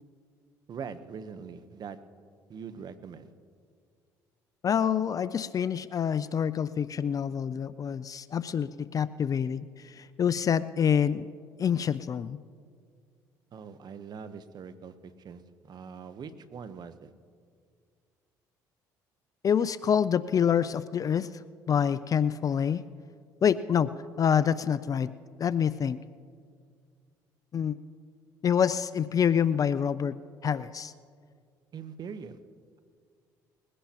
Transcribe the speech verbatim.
read recently that you'd recommend? Well, I just finished a historical fiction novel that was absolutely captivating. It was set in ancient Rome. Oh, I love historical fictions. Uh, which one was it? It was called The Pillars of the Earth by Ken Follett. Wait, no, uh, that's not right. Let me think. Hmm. It was Imperium by Robert Harris. Imperium.